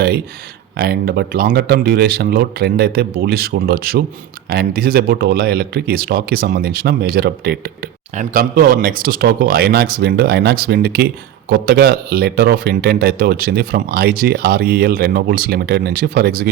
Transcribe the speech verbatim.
ఉంటాయి. And but longer term డ్యూరేషన్లో trend అయితే బులిష్గా ఉండొచ్చు. And this is about Ola electric, ఈ స్టాక్కి సంబంధించిన major update. And come to our next stock INOX wind. INOX విండ్కి కొత్తగా letter of intent అయితే వచ్చింది ఫ్రమ్ ఐజీఆర్ఈఎల్ రెన్యూవబుల్స్ లిమిటెడ్ నుంచి ఫర్ ఎగ్జిక్యూషన్